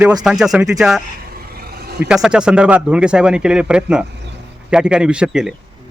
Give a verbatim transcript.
देवस्थानच्या समितीच्या विकासाच्या संदर्भात धोंडगे साहेबांनी केलेले प्रयत्न त्या ठिकाणी विशद केले.